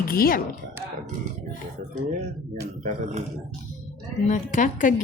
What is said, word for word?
Gigil. Nakakagigil. Nakakagigil. Nakakagigil.